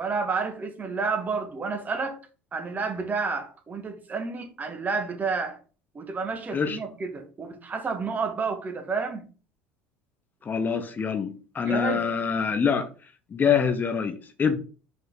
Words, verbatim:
وانا هبقى عارف اسم اللاعب برضه، وانا اسالك عن اللاعب بتاعك وانت تسالني عن اللاعب بتاعك، وتبقى ماشيه الدنيا قشطة. بكده وبتتحسب نقط بقى وكده، فاهم؟ خلاص يلا. جاهز؟ انا لا جاهز يا ريس. ابدا.